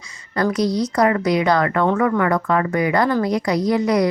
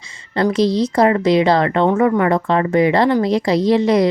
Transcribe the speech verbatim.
ನಮಗೆ ಈ ಕಾರ್ಡ್ ಬೇಡ, ಡೌನ್ಲೋಡ್ ಮಾಡೋ ಕಾರ್ಡ್ ಬೇಡ, ನಮಗೆ ಕೈಯಲ್ಲೇ